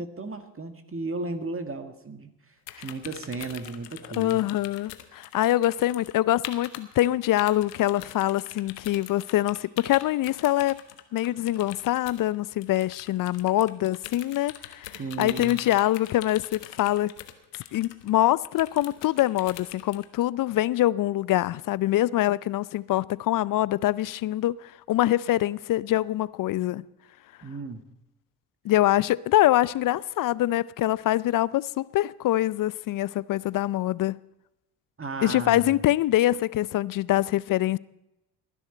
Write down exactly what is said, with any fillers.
é tão marcante que eu lembro legal, assim, de, de muita cena, de muita coisa. Uhum. Ah, eu gostei muito. Eu gosto muito, tem um diálogo que ela fala, assim, que você não se... Porque no início ela é meio desengonçada, não se veste na moda, assim, né? Hum. Aí tem um diálogo que a Meryl Streep fala e mostra como tudo é moda, assim, como tudo vem de algum lugar, sabe? Mesmo ela que não se importa com a moda, tá vestindo uma referência de alguma coisa. Hum. E eu acho... Não, eu acho engraçado, né? Porque ela faz virar uma super coisa, assim, essa coisa da moda. Ah. E te faz entender essa questão de, das referências